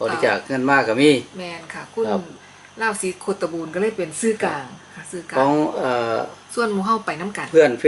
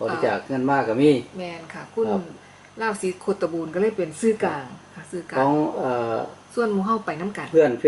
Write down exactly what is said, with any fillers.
บริจาคเงินมากก็มีแมนค่ะคุณลาวศรีโคตบูรณ์ก็เลยเป็นซื้อกลางค่ะซื้อกลางของส่วนหมู่เฮาไปน้ำกันเพื่อน